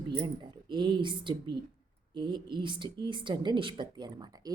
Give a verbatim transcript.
B అంటారు. ఏ east B, ఏ east east అంటే నిష్పత్తి అనమాట.